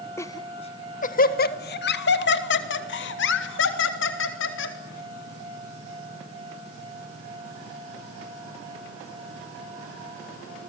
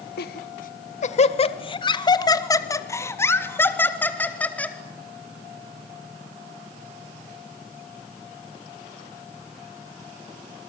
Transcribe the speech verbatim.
(no speech)